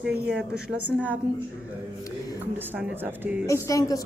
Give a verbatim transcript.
wir hier beschlossen haben. Kommt es dann jetzt auf die... Ich denke, es